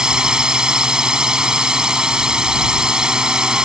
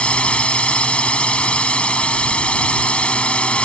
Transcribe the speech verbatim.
(no speech)